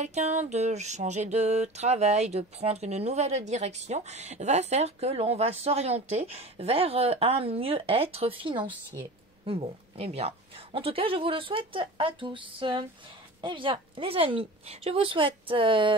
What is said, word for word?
quelqu'un, de changer de travail, de prendre une nouvelle direction, va faire que l'on va s'orienter vers un mieux-être financier. Bon, eh bien, en tout cas, je vous le souhaite à tous. Eh bien, les amis, je vous souhaite... Euh